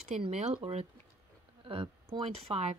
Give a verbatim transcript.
fifteen mil or a, a zero point five